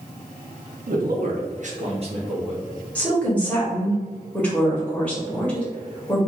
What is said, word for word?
With lower, exclaims Maplewood. Silk and satin, which were of course imported, were